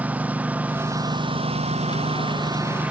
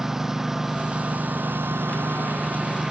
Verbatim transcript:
(no speech)